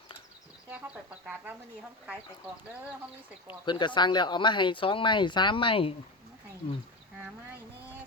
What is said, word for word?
แค่เขาไปประกาศว่ามื้อนี้เขาขายใส่กรอกเด้อเขามีใส่กรอกเพิ่นก็สั่งแล้วเอามาให้สองไม้สามไม้มาให้หาไม้แน่